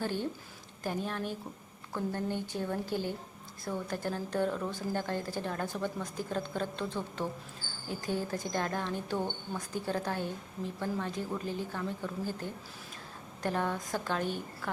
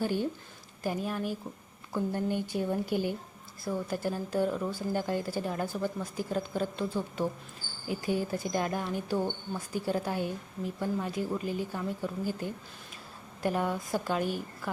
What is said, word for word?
घरी त्याने आणि कुंदनने जेवण केले. सो त्याच्यानंतर रोज संध्याकाळी त्याच्या डॅडासोबत मस्ती करत करत तो झोपतो. इथे त्याचे डॅडा आणि तो मस्ती करत आहे. मी पण माझी उरलेली कामे करून घेते. त्याला सकाळी का